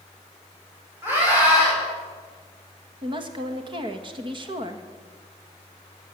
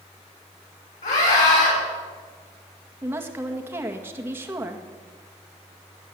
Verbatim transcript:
We must go in the carriage, to be sure.